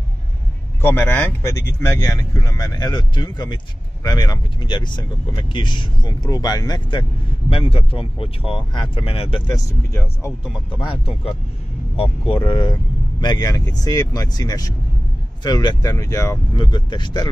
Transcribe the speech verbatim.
kameránk, pedig itt megjelenik különben előttünk, amit remélem, hogy mindjárt visszajönk, akkor meg ki is fogunk próbálni nektek. Megmutatom, hogyha hátramenetbe tesszük ugye az automata váltónkat, akkor megjelenik egy szép nagy színes felületen ugye a mögöttes terület.